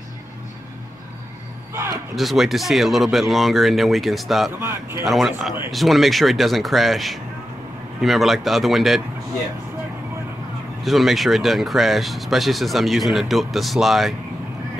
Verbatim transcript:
I'll just wait to see it a little bit longer and then we can stop. I don't want to, I just want to make sure it doesn't crash. You remember like the other one did? Yeah. Just want to make sure it doesn't crash, especially since I'm using the, the Sly.